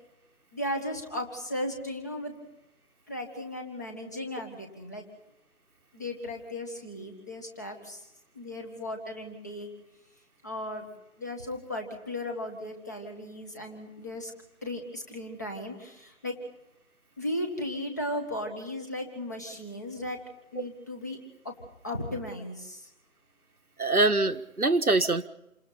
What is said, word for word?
they are just obsessed, you know, with tracking and managing everything. Like they track their sleep, their steps, their water intake, or they are so particular about their calories and their screen screen time. Like we treat our bodies like machines that need to be op- optimized. Um, let me tell you something.